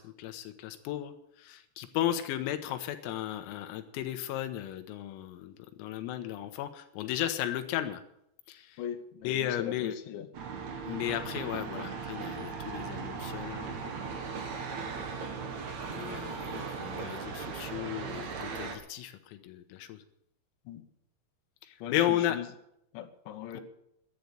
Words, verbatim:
classe, classe pauvre, qui pensent que mettre en fait un, un, un téléphone dans, dans, dans la main de leur enfant, bon déjà ça le calme. Oui, mais, et, euh, mais, aussi, ouais. mais après, ouais, voilà, après, il y a tous les annonceurs, les réseaux sociaux, c'est addictif après de, de la chose. Ouais, mais on a... Ah, pardon, ouais.